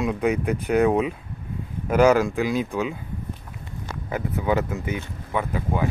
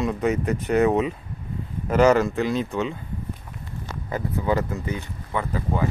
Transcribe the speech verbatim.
unu, doi, T C E-ul, rar întâlnitul. Haideți să vă arăt întâi partea cu aripi.